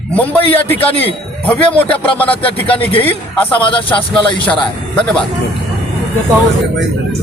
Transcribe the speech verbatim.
मुंबई या ठिकाणी भव्य मोठ्या प्रमाणात त्या ठिकाणी घेईल असा माझा शासनाला इशारा आहे. धन्यवाद.